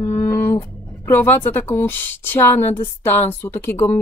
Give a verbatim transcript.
wprowadza taką ścianę dystansu, takiego